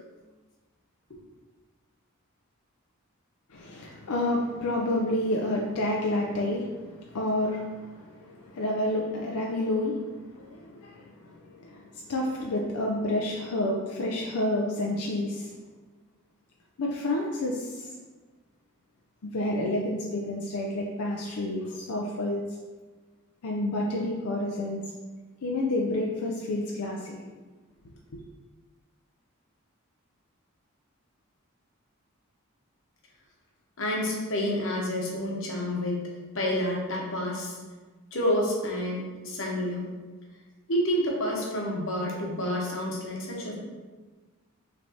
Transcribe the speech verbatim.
Uh, probably a tag latte or ravelo- ravioli stuffed with a fresh herb, fresh herbs and cheese. But France is where elegance begins, right? Like pastries, soffles, and buttery croissants. Even the breakfast feels classy. And Spain has its own charm with paella, tapas, churros, and sangria. Eating tapas from bar to bar sounds like such a